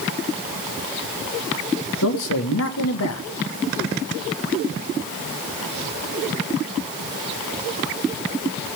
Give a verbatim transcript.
Don't say nothing about it.